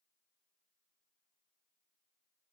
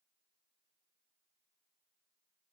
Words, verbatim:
(no speech)